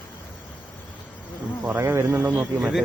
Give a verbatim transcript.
പുറകെ വരുന്നുണ്ടോ നോക്കി മറ്റേ